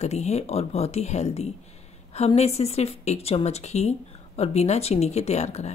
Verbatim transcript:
करी है और बहुत ही हेल्दी। हमने इसे सिर्फ एक चम्मच घी और बिना चीनी के तैयार करा है।